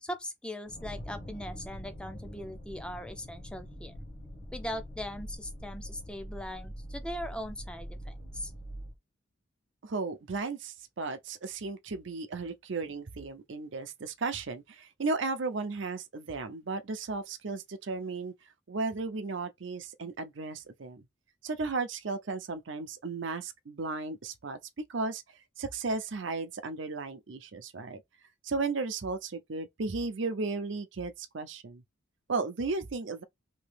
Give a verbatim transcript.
Soft skills like openness and accountability are essential here. Without them, systems stay blind to their own side effects. Oh, blind spots seem to be a recurring theme in this discussion. You know, everyone has them, but the soft skills determine whether we notice and address them. So the hard skill can sometimes mask blind spots because success hides underlying issues, right? So when the results are good, behavior rarely gets questioned. Well, do you think